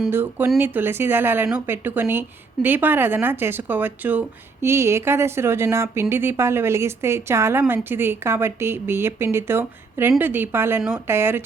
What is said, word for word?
ముందు కొన్ని తులసి దళాలను పెట్టుకొని దీపారాధన చేసుకోవచ్చు. ఈ ఏకాదశి రోజున పిండి దీపాలు వెలిగిస్తే చాలా మంచిది కాబట్టి బియ్య పిండితో రెండు దీపాలను తయారు